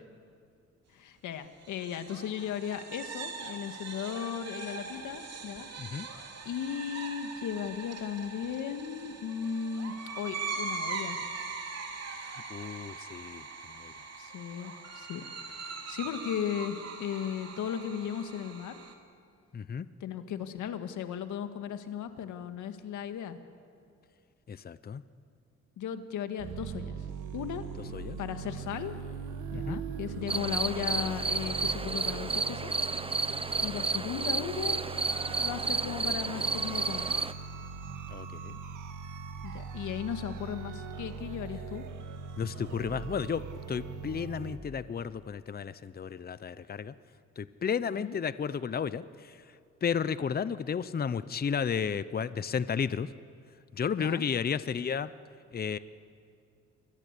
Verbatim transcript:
Ya, ya. Eh, ya, entonces yo llevaría eso, el encendedor, la latita, ya. Uh-huh. Y llevaría también mmm, hoy una olla. Uh, sí. Sí, sí. Sí, porque eh, todo lo que pillemos en el mar, uh-huh, tenemos que cocinarlo, pues igual lo podemos comer así nomás, pero no es la idea. Exacto. Yo llevaría dos ollas. Una ¿Dos ollas? para hacer sal, uh-huh, que sería como la olla eh, que se ocupa para cualquier cosa. Y la segunda olla va a ser como para más comida de comida. Ok. Ya, y ahí no se me ocurre más. ¿Qué, qué llevarías tú? ¿No se te ocurre más? Bueno, yo estoy plenamente de acuerdo con el tema del encendedor y la lata de recarga. Estoy plenamente de acuerdo con la olla. Pero recordando que tenemos una mochila de, de sesenta litros, yo lo primero ¿Ah? que llevaría sería... Eh,